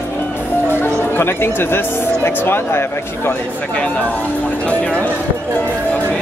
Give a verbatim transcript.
Connecting to this X one, I have actually got a second uh, monitor here. Okay.